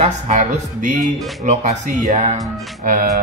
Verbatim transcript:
tas harus di lokasi yang uh,